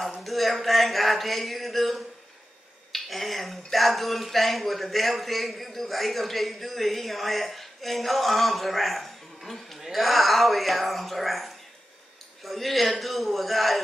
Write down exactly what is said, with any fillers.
Do everything God tell you to do. And stop doing things what the devil tell you to do. He gonna tell you to do it. He gonna have ain't no arms around you. Mm-hmm. Yeah. God always got arms around you. So you just do what God is.